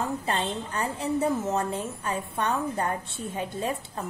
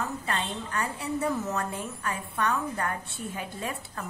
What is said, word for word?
Long time, and in the morning I found that she had left a